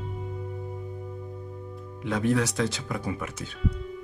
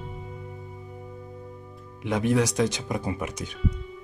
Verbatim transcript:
La vida está hecha para compartir.